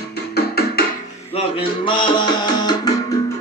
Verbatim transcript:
looking mother.